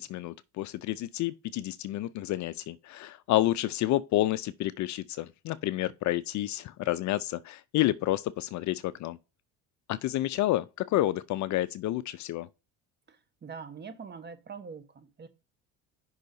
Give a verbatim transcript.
минут после тридцати-пятидесятиминутных занятий. А лучше всего полностью переключиться, например, пройтись, размяться или просто посмотреть в окно. А ты замечала, какой отдых помогает тебе лучше всего? Да, мне помогает прогулка.